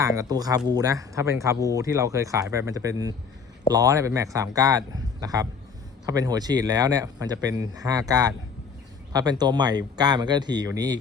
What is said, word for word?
ต่างกับตัวคาบูนะถ้าเป็นคาบูที่เราเคยขายไปมันจะเป็นล้อเนี่ยเป็นแม็กสามก้านนะครับถ้าเป็นหัวฉีดแล้วเนี่ยมันจะเป็นห้าก้านถ้าเป็นตัวใหม่ก้านมันก็ถี่กว่านี้อีก